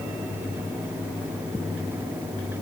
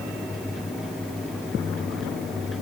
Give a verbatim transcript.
(no speech)